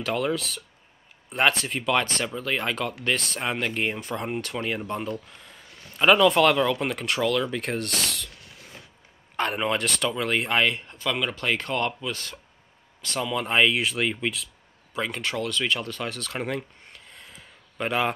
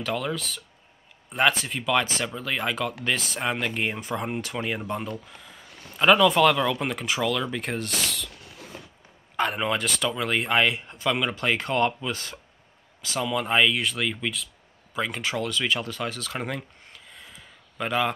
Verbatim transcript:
dollars. That's if you buy it separately. I got this and the game for one hundred twenty dollars in a bundle. I don't know if I'll ever open the controller because I don't know. I just don't really. I if I'm gonna play co-op with someone, I usually we just bring controllers to each other's houses, kind of thing. But uh,